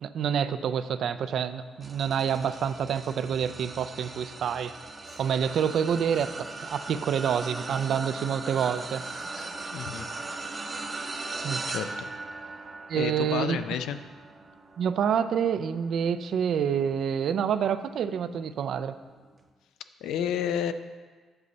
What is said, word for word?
N- non è tutto questo tempo, cioè n- non hai abbastanza tempo per goderti il posto in cui stai. O meglio, te lo puoi godere a, a piccole dosi, andandoci molte volte. Mm-hmm. Certo. E, e tuo padre invece? Mio padre invece... No, vabbè, raccontami prima tu di tua madre. E